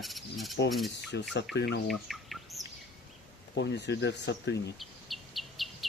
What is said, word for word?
повністю сатинову, повністю йде в сатині.